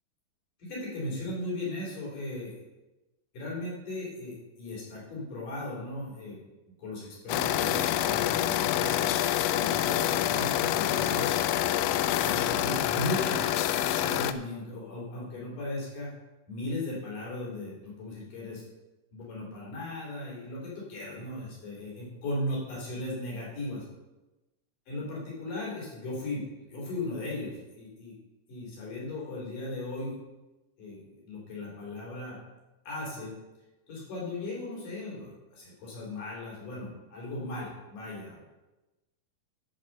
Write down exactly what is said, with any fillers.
Fíjate que mencionas muy bien eso, eh, realmente, eh, y está comprobado, ¿no?, eh, con los expertos au aunque no parezca, miles de palabras donde no podemos decir que eres bueno para nada, y lo que tú quieras, ¿no?, este, en en connotaciones negativas. En lo particular, este, yo fui yo fui uno de ellos, y y y sabiendo el día de hoy, eh, lo que la palabra hace, entonces, cuando llego, no sé, a hacer cosas malas, bueno, algo mal, vaya